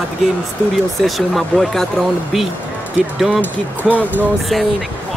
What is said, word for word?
About to get in the studio session with my boy Katra on the beat. Get dumb, get crunk, know what I'm saying?